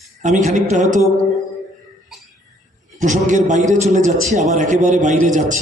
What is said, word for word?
আমি খানিকটা হয়তো প্রসঙ্গের বাইরে চলে যাচ্ছি, আবার একেবারে বাইরে যাচ্ছি।